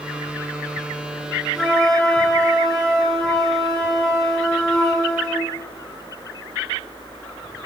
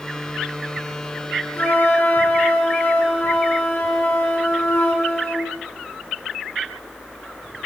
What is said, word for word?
(no speech)